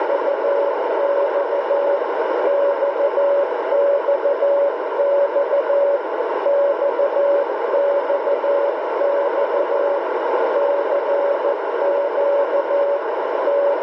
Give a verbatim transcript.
(no speech)